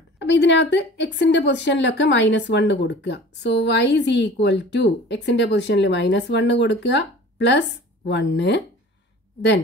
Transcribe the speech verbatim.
അപ്പൊ ഇതിനകത്ത് എക്സിന്റെ പൊസിഷനിലൊക്കെ മൈനസ് വണ്ണ് കൊടുക്കുക. So Y is equal to എക്സിന്റെ പൊസിഷനിൽ മൈനസ് വണ്ണ് കൊടുക്കുക പ്ലസ് വണ്ണ്, ദെൻ